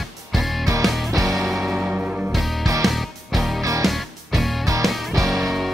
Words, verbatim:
(no speech)